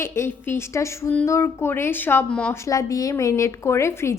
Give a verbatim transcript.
এই ফিশটা সুন্দর করে সব মশলা দিয়ে ম্যারিনেট করে ফ্রিজ